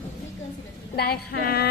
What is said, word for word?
ไม่เกินสิบนาทีได้ค่ะ